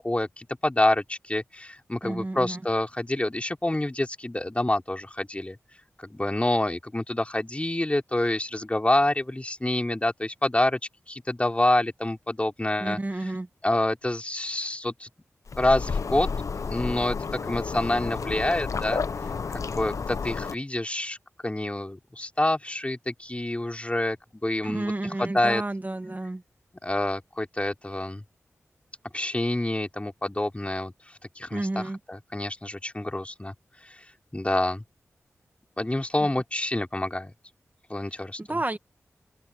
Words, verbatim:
такое, какие-то подарочки. Мы как бы Мгм, мгм. просто ходили. Вот еще помню, в детские д дома тоже ходили, как бы, но и как мы туда ходили, то есть разговаривали с ними, да, то есть подарочки какие-то давали, тому подобное. Мгм, мгм. А, это с вот раз в год, но это так эмоционально влияет, да. Как бы, когда ты их видишь, как они у уставшие такие уже, как бы им вот Мгм, не мгм. хватает, Да, да, да. а, какой-то этого общения и тому подобное. Вот в таких местах Мгм. это, конечно же, очень грустно. Да. Одним словом, очень сильно помогает волонтёрство. Да,